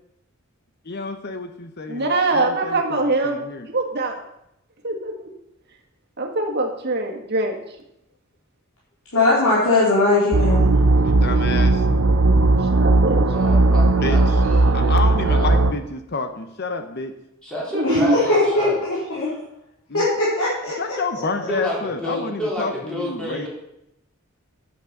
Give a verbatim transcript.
You don't say what you say. No, I'm not talking about him. You don't. I'm talking about Trent, Drench. No, that's my cousin. I hate him. Dumbass. Bitch. I don't even like bitches talking. Shut up, bitch. Shut your mouth. Shut your burnt ass up. I wouldn't even talk to you.